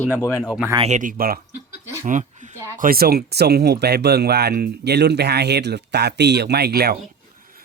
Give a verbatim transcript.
นะบ่แม่นออกมาหาเฮ็ดอีกบ่หรอฮะค่อยส่งส่งรูปไปให้เบิ่งว่ายายรุ่นไปหาเฮ็ดหรือตาตีออกมาอีกแล้ว